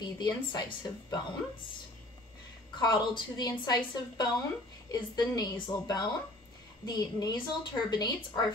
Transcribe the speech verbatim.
be the incisive bones. Caudal to the incisive bone is the nasal bone. The nasal turbinates are